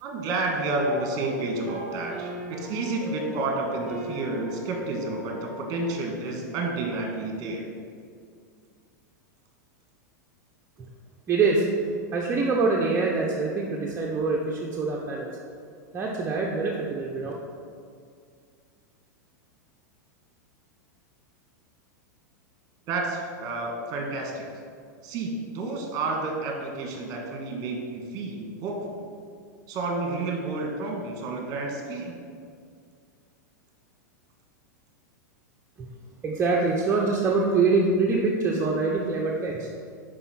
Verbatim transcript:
I'm glad we are on the same page about that. It's easy to get caught up in the fear and skepticism, but the potential is undeniably there. It is. I was reading about an A I that's helping to design more efficient solar panels. That's a direct benefit to them, you know. That's uh, fantastic. See, those are the applications that really make me feel hopeful, solving real world problems on a grand scale. Exactly. It's not just about creating pretty pictures or writing clever text.